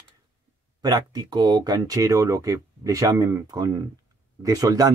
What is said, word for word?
práctico, canchero, lo que le llamen con desoldando